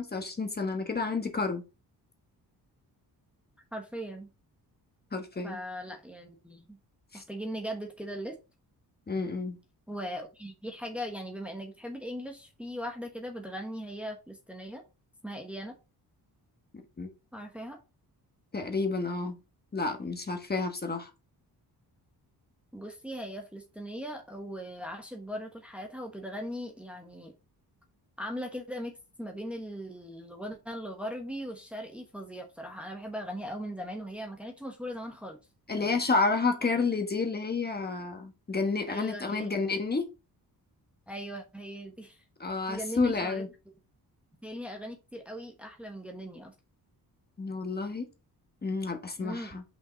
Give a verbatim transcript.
خمسة وعشرين سنة أنا كده عندي كرم. حرفيا. حرفيا. فلا يعني محتاجين نجدد كده الليست. امم ودي حاجة يعني بما انك بتحبي الانجليش، في واحدة كده بتغني هي فلسطينية اسمها إليانا، م- عارفاها؟ تقريبا اه. لا مش عارفاها بصراحة. بصي هي فلسطينية وعاشت بره طول حياتها وبتغني، يعني عاملة كده ميكس ما بين الغنى الغربي والشرقي فظيع بصراحة. انا بحب اغانيها قوي من زمان، وهي ما كانتش مشهورة زمان خالص اللي هي يعني. شعرها كيرلي دي، اللي هي جن... غنت ايوه أغنية هي دي. جنني. ايوه هي دي. اه جنني عسولة أوي. شعرتك. هي ليها اغاني كتير قوي احلى من جنني اصلا. والله. امم هبقى امم اسمعها.